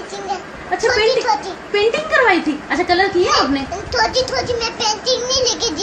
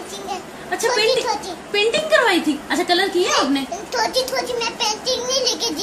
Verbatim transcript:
अच्छा painting painting करवाई थी। अच्छा कलर किया आपने? थोड़ी थोड़ी मैं पेंटिंग नहीं लेके